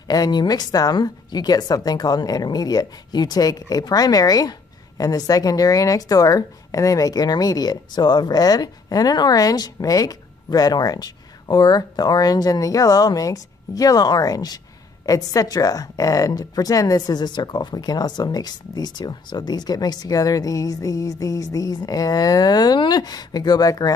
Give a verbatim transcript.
and you mix them, you get something called an intermediate. You take a primary and the secondary next door, and they make intermediate. So a red and an orange make red-orange. Or the orange and the yellow makes yellow-orange, et cetera. And pretend this is a circle. We can also mix these two. So these get mixed together, these, these, these, these, and we go back around.